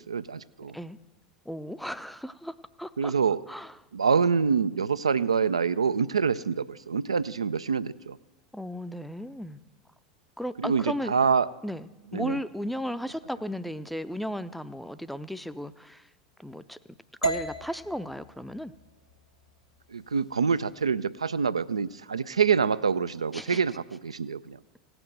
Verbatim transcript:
있어요 아직도. 예. 오. 그래서 마흔여섯 살인가의 나이로 은퇴를 했습니다 벌써. 은퇴한 지 지금 몇십 년 됐죠. 어 네. 그럼 아 그리고 이제 그러면 다 네. 네네. 뭘 운영을 하셨다고 했는데 인제 운영은 다 뭐 어디 넘기시고 뭐 저 가게를 다 파신 건가요 그러면은? 그 그 건물 자체를 인제 파셨나 봐요. 근데 이제 아직 세 개 남았다고 그러시더라고요. 세 개는 갖고 계신대요 그냥.